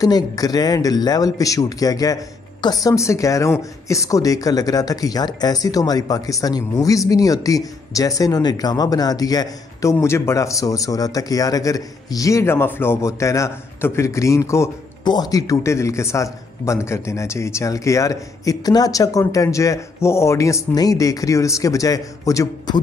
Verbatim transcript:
कितने grand level पे shoot किया गया है। कसम से कह रहा हूँ, इसको देखकर लग रहा था कि यार ऐसी तो हमारी पाकिस्तानी मूवीज़ भी नहीं होती, जैसे इन्होंने ड्रामा बना दिया है। तो मुझे बड़ा अफसोस हो रहा था कि यार अगर ये ड्रामा फ्लॉप होता है ना तो फिर ग्रीन को बहुत ही टूटे दिल के साथ बंद कर देना चाहिए चैनल के। यार इतना अच्छा कंटेंट जो है वो ऑडियंस नहीं देख रही और इसके बजाय वो जो